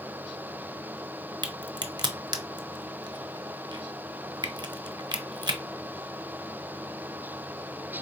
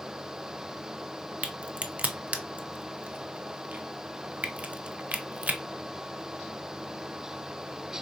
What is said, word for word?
(no speech)